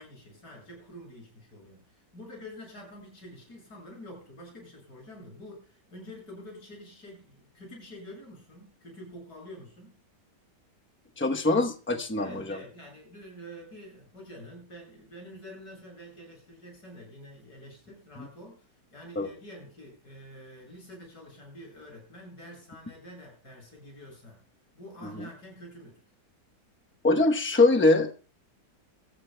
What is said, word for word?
aynı şey. Sadece kurum değişmiş oluyor. Burada gözüne çarpan bir çelişki sanırım yoktu. Başka bir şey soracağım da bu öncelikle burada bir çelişki, kötü bir şey görüyor musun? Kötü bir koku alıyor musun? Çalışmanız açısından mı hocam? Yani bir, bir hocanın, ben, benim üzerimden sonra belki eleştireceksen de yine eleştir, rahat ol. Yani evet. Diyelim ki e, lisede çalışan bir öğretmen dershanede de derse giriyorsa bu ahlaken kötü müdür? Hocam şöyle,